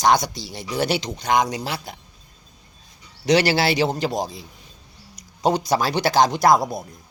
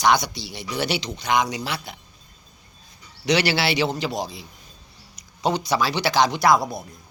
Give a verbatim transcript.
ษาสติไงเดินให้ถูกทางในมรรคอะเดินยังไงเดี๋ยวผมจะบอกเองเพราะสมัยพุทธกาลพระเจ้าก็บอกเอง